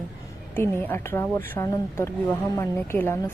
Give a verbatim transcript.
तिने अठरा वर्षांनंतर विवाह मान्य केला नसता